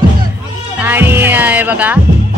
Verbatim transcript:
आणि बघा